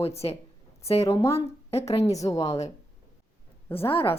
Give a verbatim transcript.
році цей роман екранізували. Зараз